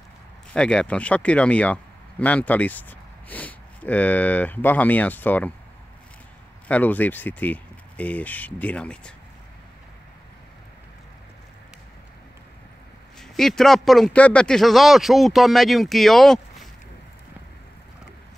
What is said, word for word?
Egerton Shakira Mia, Mentalist, uh, Bahamian Storm, Elusive City és Dynamite. Itt rappolunk többet, és az alsó úton megyünk ki, jó?